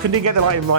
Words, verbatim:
Couldn't you get the like